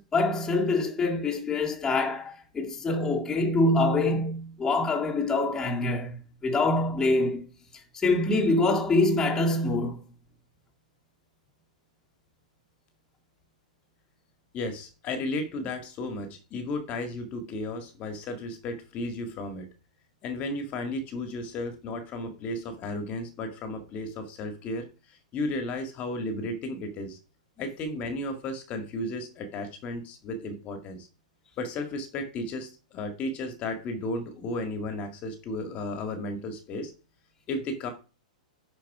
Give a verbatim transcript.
But self-respect whispers that it's okay to away, walk away without anger, without blame, simply because peace matters more. Yes, I relate to that so much. Ego ties you to chaos while self respect frees you from it. And when you finally choose yourself not from a place of arrogance but from a place of self care, you realize how liberating it is. I think many of us confuses attachments with importance. But self respect teaches, uh, teaches that we don't owe anyone access to uh, our mental space. If they come